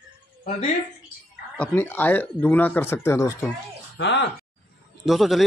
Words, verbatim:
अपनी आय दुगना कर सकते हैं दोस्तों। हाँ दोस्तों चलिए